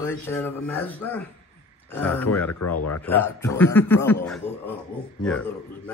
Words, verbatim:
Outside of a Mazda. Um, uh, Toyota Corolla, actually. Uh, Toyota Corolla, although, oh, well, yeah. I thought it was